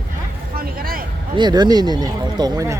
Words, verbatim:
เข้านี้ก็ได้นี่เดี๋ยวนี่นี่นี่เขาตรงไว้นี่